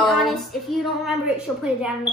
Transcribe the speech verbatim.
To be honest, if you don't remember it, she'll put it down in the